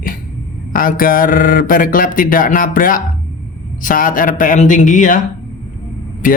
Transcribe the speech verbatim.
agar perklep tidak nabrak saat R P M tinggi ya.